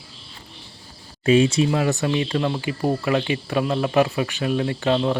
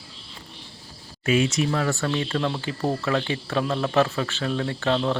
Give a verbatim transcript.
പ്രത്യേകിച്ച് ഈ മഴ സമയത്ത് നമുക്ക് ഈ പൂക്കളൊക്കെ ഇത്ര നല്ല പെർഫെക്ഷനിൽ നിൽക്കാന്ന് പറഞ്ഞാൽ